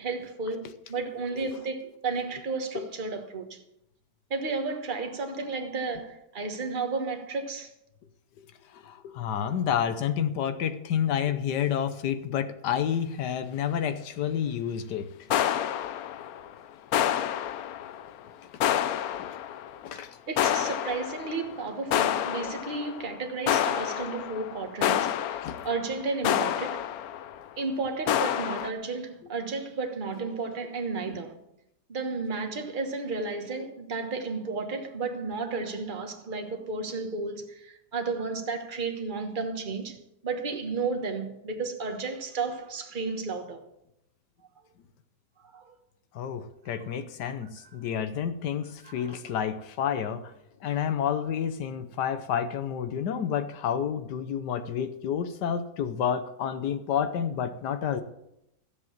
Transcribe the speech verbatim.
helpful, but only if they connect to a structured approach. Have you ever tried something like the Eisenhower matrix? Um, the urgent important thing I have heard of it, but I have never actually used it. It's surprisingly powerful. Basically, you categorize tasks into four quadrants: urgent and important, important but not urgent, urgent but not important, and neither. The magic is in realizing that the important but not urgent tasks, like your personal goals, are the ones that create long term change, but we ignore them because urgent stuff screams louder. Oh, that makes sense. The urgent things feels like fire, and I'm always in firefighter mode, you know. But how do you motivate yourself to work on the important but not urgent?